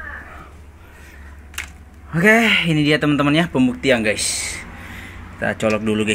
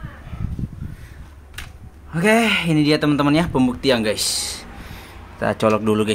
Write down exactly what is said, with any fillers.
Oke, ini dia teman-teman ya pembuktian guys. Kita colok dulu guys.